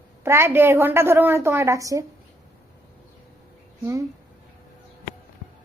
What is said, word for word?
প্রায় দেড় ঘন্টা ধরে মনে তোমায় ডাকছে। হুম